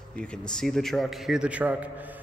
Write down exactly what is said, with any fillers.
You can see the truck, hear the truck,